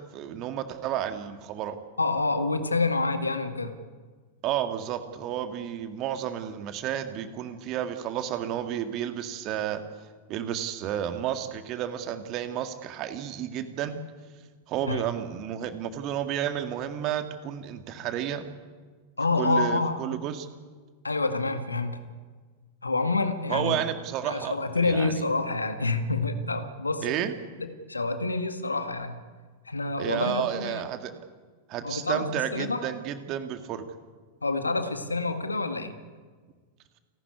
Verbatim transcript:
ان هم تبع المخابرات. اه اه واتسجنوا عادي يعني وكده. اه بالظبط، هو بي معظم المشاهد بيكون فيها بيخلصها بان هو بي بيلبس آه بيلبس آه ماسك كده، مثلا تلاقي ماسك حقيقي جدا. هو بيبقى مه- المفروض ان هو بيعمل مهمة تكون انتحارية اه في كل في اه اه كل جزء. ايوه تمام فهمت. هو عموما فهو يعني يعني بصراحة شوقتني ليه يعني الصراحه يعني. انت بص، ايه، شوقتني ليه الصراحه يعني. احنا يا قريب يا هت هو بيتعرض في هتستمتع جدا السينما؟ جدا بالفرجة. هو بيتعرض في السينما وكده ولا ايه؟